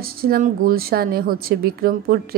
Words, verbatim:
আসছিলাম গুলশানে হচ্ছে বিক্রমপুর